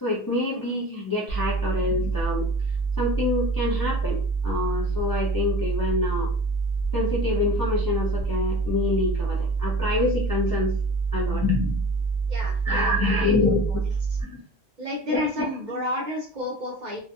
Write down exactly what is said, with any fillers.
So it may be get hacked or else um, something can happen. Uh, so I think even uh, sensitive information also can may leak over there. Our privacy concerns a lot. Yeah, I agree with your points. Like there are some broader scope of I-